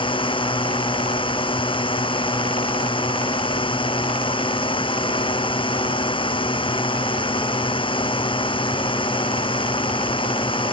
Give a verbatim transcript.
(no speech)